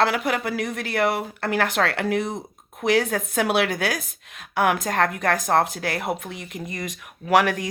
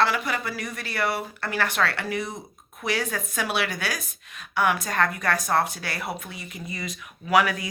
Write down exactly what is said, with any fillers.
I'm going to put up a new video. I mean, I'm sorry, a new quiz that's similar to this um, to have you guys solve today. Hopefully you can use one of these